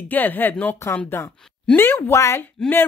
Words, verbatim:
girl head not calm down. Meanwhile, Mary